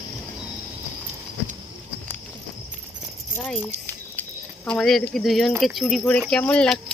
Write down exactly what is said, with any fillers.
Guys আমাদেরকে দুজনকে চুড়ি পরে কেমন লাগছে?